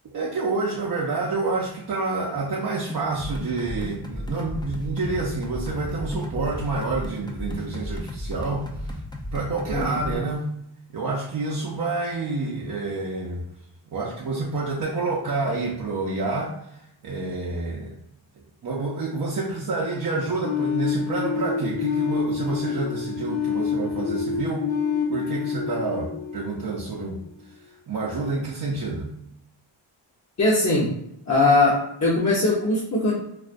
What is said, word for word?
É que hoje, na verdade, eu acho que está até mais fácil de. Não, diria assim, você vai ter um suporte maior de, de inteligência artificial para qualquer área, né? Eu acho que isso vai. É, eu acho que você pode até colocar aí para o I A. É, você precisaria de ajuda nesse plano para quê? Que que, se você já decidiu o que você vai fazer civil, por que, que você está perguntando sobre uma ajuda em que sentido? E assim, ah, eu comecei o curso porque eu